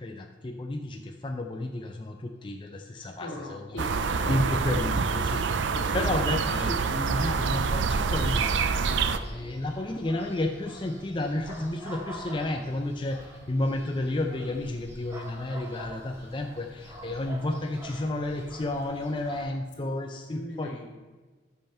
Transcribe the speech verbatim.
Verità, perché i politici che fanno politica sono tutti della stessa pasta, secondo me. Però la politica in America è più sentita, nel senso vissuta più seriamente, quando c'è il momento delle, io ho degli amici che vivono in America da tanto tempo e ogni volta che ci sono le elezioni, un evento, e poi